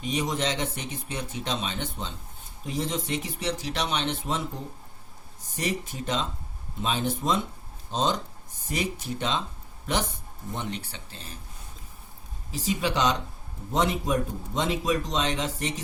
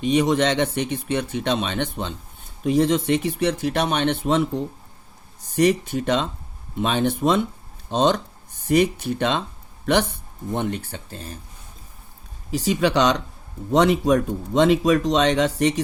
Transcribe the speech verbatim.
तो ये हो जाएगा sec square theta minus one. तो ये जो sec square theta minus one को सेक थीटा माइनस वन और सेक थीटा प्लस वन लिख सकते हैं। इसी प्रकार one equal to one equal to आएगा सेक